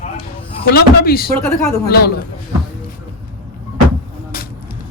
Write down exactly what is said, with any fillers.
ਖੋਲਾ ਪੂਰਾ ਪੀਸ ਖੋਲ ਕੇ ਦਿਖਾ ਦੋ। ਹਾਂ ਲਓ ਲਓ